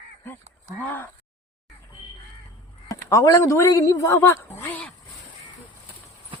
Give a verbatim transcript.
അവളങ്ങ് ദൂരേക്ക് നീ വാ വാ